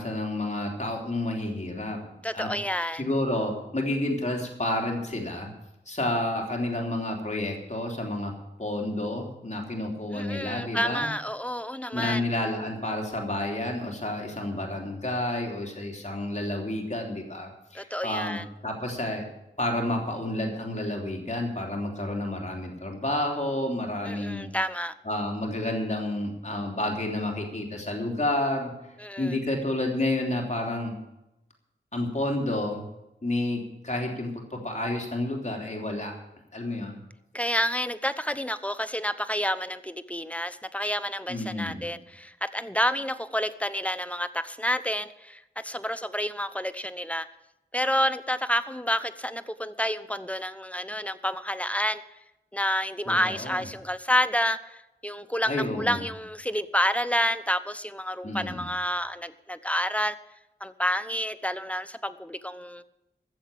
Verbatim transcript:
ng mga taong mahihirap Totoo at yan. siguro magiging transparent sila sa kanilang mga proyekto, sa mga pondo na kinukuha nila, Mm, 'di tama. ba? Oo, oo Na naman. nilalaan para sa bayan o sa isang barangay o sa isang lalawigan, 'di ba? Totoo yan. Um, tapos, eh, para mapaunlad ang lalawigan, para magkaroon ng maraming trabaho, Mm, maraming, tama. ah, magagandang, ah, bagay na makikita sa lugar. Mm. Hindi katulad ngayon na parang ang pondo ni kahit yung pagpapaayos ng lugar ay wala, alam mo yun? Kaya nga, eh, nagtataka din ako kasi napakayaman ng Pilipinas, napakayaman ng bansa Mm. natin at ang daming nakokolekta nila ng mga tax natin at sobra-sobra yung mga koleksyon nila. Pero nagtataka ako kung bakit saan napupunta yung pondo ng ano, ng pamahalaan na hindi maayos-ayos Oo. yung kalsada, yung kulang Ay, na kulang oo. yung silid-paaralan, tapos yung mga rumpa ng mga Mm. nag nag-aaral, ang pangit lalong-lalo sa pampublikong